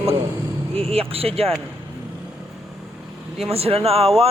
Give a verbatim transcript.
Mag-iiyak siya dyan. Hindi man sila naawa.